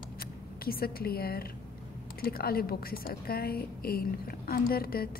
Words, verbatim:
kies 'n kleur, klik al die boksies OK en verander dit